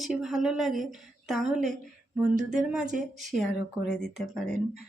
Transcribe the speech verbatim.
বেশি ভালো লাগে তাহলে বন্ধুদের মাঝে শেয়ারও করে দিতে পারেন।